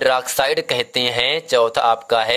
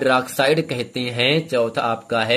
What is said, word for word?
ट्राक्साइड कहते हैं। चौथा आपका है